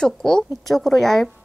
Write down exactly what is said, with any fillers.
주고 이쪽으로 얇